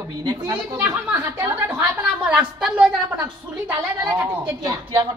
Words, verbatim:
বিনে কথা নকবি বিনে মা হাতে লতে ধৰাই পেলা মই ৰাস্তাত লৈ যাম আপোনাক চুলি ডালে ডালে কাটিম কেতিয়া